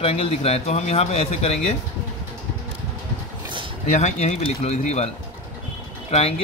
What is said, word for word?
triangle दिख रहा है, तो हम यहाँ पे ऐसे करेंगे, यहाँ यहीं पे लिख लो इधर ही वाला ट्रायंगल